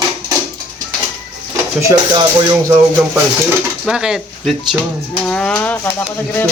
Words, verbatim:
Social ka ako yung sahog ng pansit. Bakit? Lechon. Ah, kala ko nagre